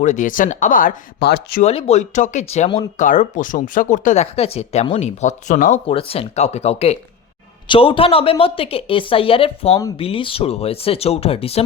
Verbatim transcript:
করে দিয়েছেন। আবার ভার্চুয়ালি বৈঠকে যেমন কারোর প্রশংসা করতে দেখা গেছে, তেমনই ভৎসনাও করেছেন কাউকে কাউকে। চৌঠা নভেম্বর থেকে এসআইআর এর ফর্ম বিলি শুরু হয়েছে। চৌঠা ডিসেম্বর